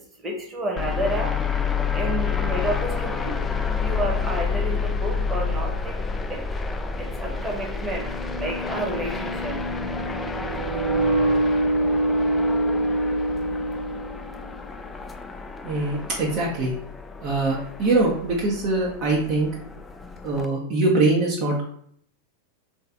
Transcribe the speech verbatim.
switch to another app in mid of the story. You are either in the book or not. Like it, it's a commitment, like a relationship. Mm, exactly. Uh, you know, because uh, I think uh, your brain is not